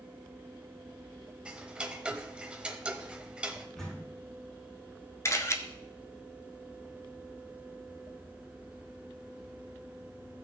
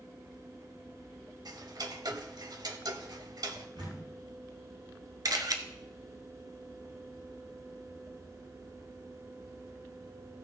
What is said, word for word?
(no speech)